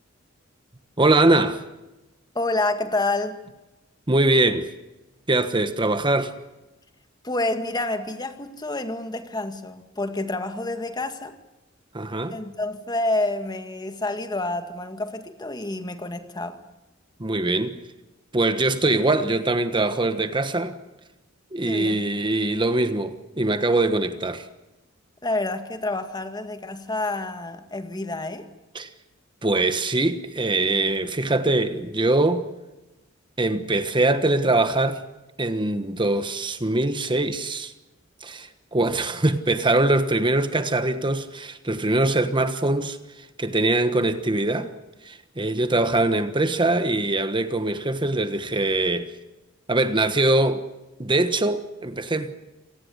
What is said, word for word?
Hola Ana, Hola, ¿qué tal? muy bien. ¿Qué haces? ¿Trabajar? Pues mira, me pilla justo en un descanso, porque trabajo desde casa, Ajá, entonces me he salido a tomar un cafetito y me he conectado. muy bien. Pues yo estoy igual, yo también trabajo desde casa Qué bien. y lo mismo, y me acabo de conectar. La verdad es que trabajar desde casa es vida, ¿eh? Pues sí, eh, fíjate, yo empecé a teletrabajar en dos mil seis, cuando empezaron los primeros cacharritos, los primeros smartphones que tenían conectividad. Eh, yo trabajaba en una empresa y hablé con mis jefes, les dije, a ver, nació, de hecho, empecé.